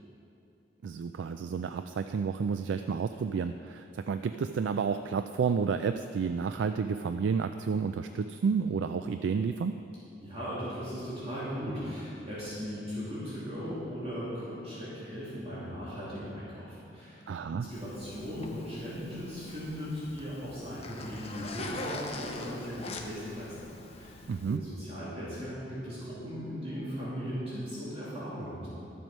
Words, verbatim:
Super, also so eine Upcycling-Woche muss ich echt mal ausprobieren. Sag mal, gibt es denn aber auch Plattformen oder Apps, die nachhaltige Familienaktionen unterstützen oder auch Ideen liefern? Ja, doch, das ist total gut. Apps wie Too Good To Go oder CodeCheck helfen beim nachhaltigen Einkaufen. Aha. Inspiration und Challenges findet ihr auf Seiten wie Considerable oder Get Lazy West. In Mhm. sozialen Netzwerken gibt es Gruppen, in denen Familien Tipps und Erfahrungen teilen.